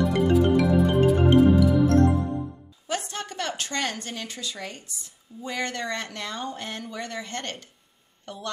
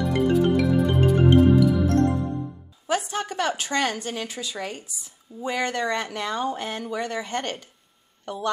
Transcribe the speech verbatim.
Let's talk about trends in interest rates, where they're at now and where they're headed. A lot